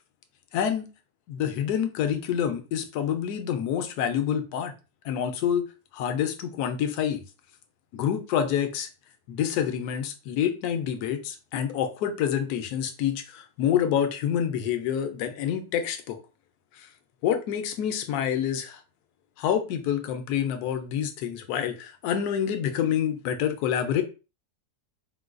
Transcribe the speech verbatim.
And the hidden curriculum is probably the most valuable part and also hardest to quantify. Group projects, disagreements, late night debates, and awkward presentations teach more about human behavior than any textbook. What makes me smile is how people complain about these things while unknowingly becoming better collaborators.